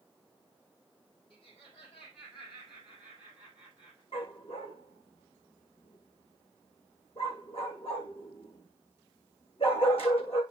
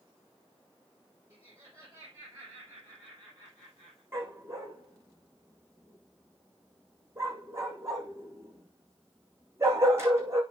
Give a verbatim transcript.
(no speech)